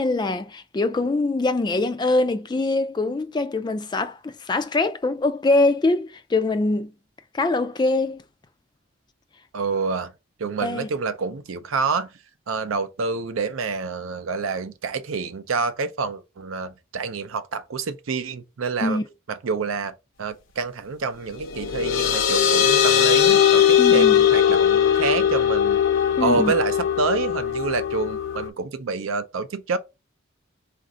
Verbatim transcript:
nên là kiểu cũng văn nghệ văn ơ này kia cũng cho tụi mình xả xả stress cũng ok chứ, trường mình khá là ok. Ừ, trường mình nói Ê, chung là cũng chịu khó ờ, đầu tư để mà ờ, gọi là cải thiện cho cái phần ờ, trải nghiệm học tập của sinh viên, nên là ừ, mặc dù là ờ, căng thẳng trong những cái kỳ thi nhưng mà trường cũng tâm lý tổ chức thêm những hoạt động khác cho mình. Ồ, ừ. với lại sắp tới hình như là trường mình cũng chuẩn bị ờ, tổ chức job